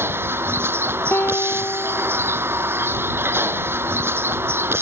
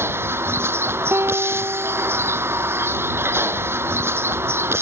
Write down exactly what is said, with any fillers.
(no speech)